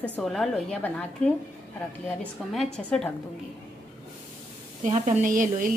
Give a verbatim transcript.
सोलह लोइयाँ बना के रख लिया। अब इसको मैं अच्छे से ढक दूंगी। तो यहाँ पे हमने ये लोई